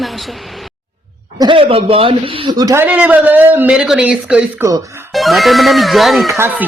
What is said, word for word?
মাংস। হে ভগবান, উঠা লে রে বাবা, মেরে को नहीं इसको इसको मटन মানে আমি জানি খাসি।